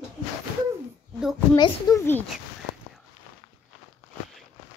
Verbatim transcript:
do começo do vídeo.